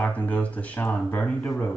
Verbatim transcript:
Talking goes to Sean Bernie DeRoche.